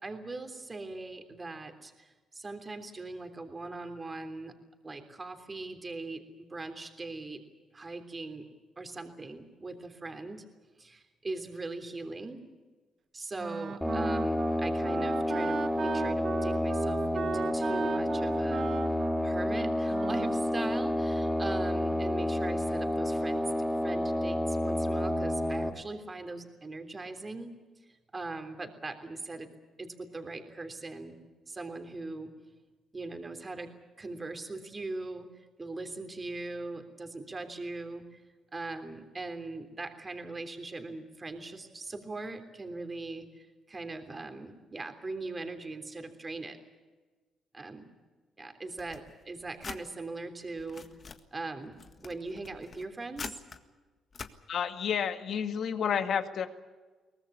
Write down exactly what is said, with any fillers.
I will say that sometimes doing, like, a one-on-one, like, coffee date, brunch date, hiking, or something with a friend is really healing. So, um, I kind of try to make sure I don't dig myself into too much of a hermit lifestyle, um, and make sure I set up those friends friend dates once in a while 'cause I actually find those energizing. Um, but that being said, it it's with the right person, someone who, you know, knows how to converse with you, will listen to you, doesn't judge you, um, and that kind of relationship and friendship support can really kind of, um, yeah, bring you energy instead of drain it. Um, yeah, is that is that kinda similar to, um, when you hang out with your friends? Uh, yeah, usually when I have to